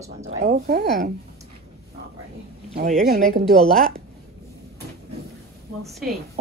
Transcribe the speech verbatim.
those ones away. Okay. Alrighty. Oh, you're gonna make them do a lap? We'll see.